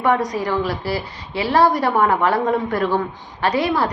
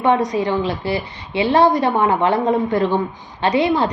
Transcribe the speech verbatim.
வழிபாடு செய்கிறவங்களுக்கு எல்லா விதமான வளங்களும் பெருகும். அதே மாதிரி